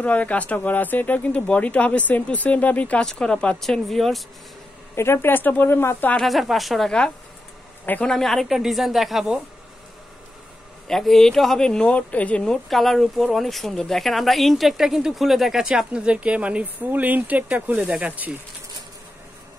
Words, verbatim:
ভাবে কাজটা করা আছে। এটা কিন্তু বডিটা হবে সেম টু সেম ভাবে কাজ করা পাচ্ছেন ভিউয়ার্স। এটার প্রাইসটা পড়বে মাত্র আট হাজার পাঁচশো টাকা। এখন আমি আরেকটা ডিজাইন দেখাবো, এটা হবে নোট, এই যে নোট কালারের উপর অনেক সুন্দর। দেখেন আমরা ইনটেকটা কিন্তু খুলে দেখাচ্ছি আপনাদেরকে, মানে ফুল ইনটেকটা খুলে দেখাচ্ছি।